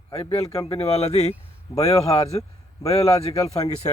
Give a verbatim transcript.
IPL company వాళ్ళది బయోహార్జ్ biological fungicide.